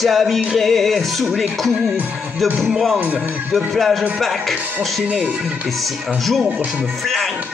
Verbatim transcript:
t'habillerai sous les coups de boomerang, de plage pack enchaîné. Et si un jour je me flingue